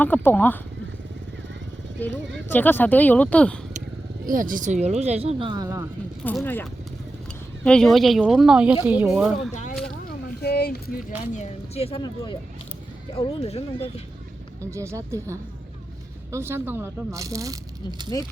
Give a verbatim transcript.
cái bông à chỉ có sao tới vô lúc tư giờ chỉ sử dụng lúc giờ rất là là giờ vô giờ vô lúc nói giờ thì vô chia sát từ hả lúc sáng tông là trong nói chứ